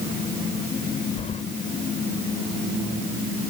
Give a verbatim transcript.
(no speech)